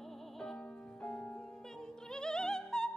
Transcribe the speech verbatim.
(no speech)